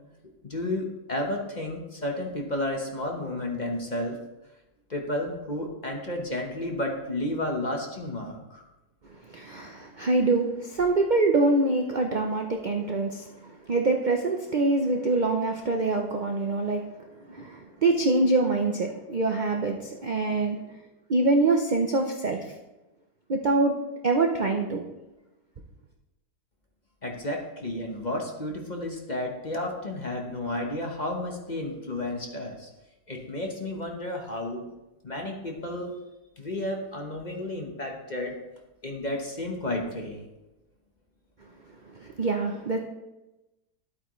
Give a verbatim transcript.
Do you ever think certain people are small movement themselves? People who enter gently but leave a lasting mark. I do. Some people don't make a dramatic entrance. Yet their presence stays with you long after they are gone, you know, like they change your mindset, your habits, and even your sense of self without ever trying to. Exactly, and what's beautiful is that they often have no idea how much they influenced us. It makes me wonder how many people we have unknowingly impacted in that same quiet way. Yeah, that